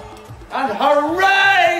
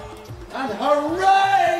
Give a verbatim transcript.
And hooray!